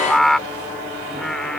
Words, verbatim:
(no speech)